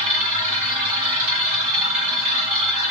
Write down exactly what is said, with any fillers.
(no speech)